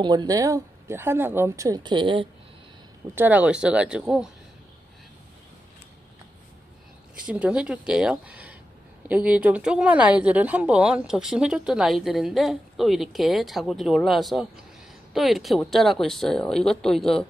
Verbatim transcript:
건데요. 하나가 엄청 이렇게 자라고 있어가지고 적심 좀 해줄게요. 여기 좀 조그만 아이들은 한번 적심해줬던 아이들인데 또 이렇게 자구들이 올라와서 또 이렇게 못 자라고 있어요. 이것도 이거